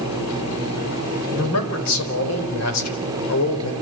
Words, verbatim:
remembrance of our old master, our old